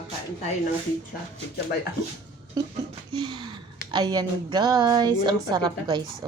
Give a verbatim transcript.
Kain tayo ng pizza. Pizza ba yan? Ayan guys, ang sarap guys.